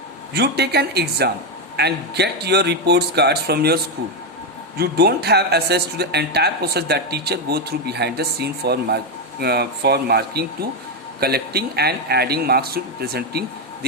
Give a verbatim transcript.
You take an exam and get your reports cards from your school. You don't have access to the entire process that teacher go through behind the scene for mark, uh, for marking to collecting and adding marks to presenting